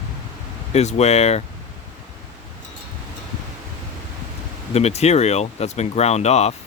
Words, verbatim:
is where the material that's been ground off